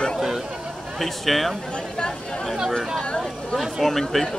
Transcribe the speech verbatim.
At the Peace Jam, and we're informing people